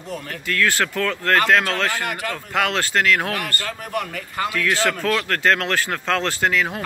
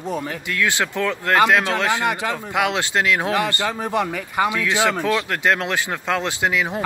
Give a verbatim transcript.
War, mate. Do you support the How demolition no, no, of Palestinian on. homes? No, don't move on, Mick. How many Do you Germans? support the demolition of Palestinian homes?